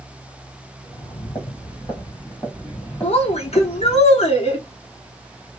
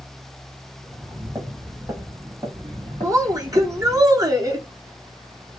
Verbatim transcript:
Holy cannoli!